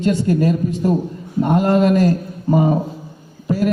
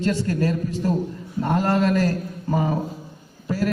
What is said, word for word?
టీచర్స్కి నేర్పిస్తూ నాలాగానే మా